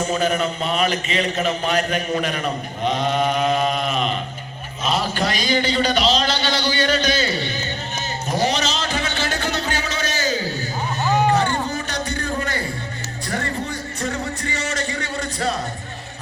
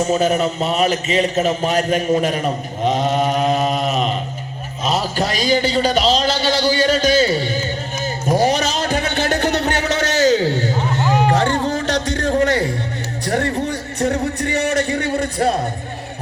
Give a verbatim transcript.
ഉണരണം, ആള് കേൾക്കണം, മരം ഉണരണം. ആ കയ്യടിയുടെ താളങ്ങളൊക്കെ ഉയരട്ടെ. പോരാട്ടങ്ങൾ കടുക്കുന്ന പ്രിയമുള്ളവരെ, കരിപൂട്ട തിരുകൊളെ ചെറുപുച്ചിരിയോടെ കിറി മുറിച്ച